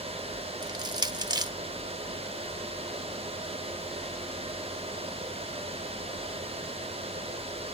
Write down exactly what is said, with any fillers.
(no speech)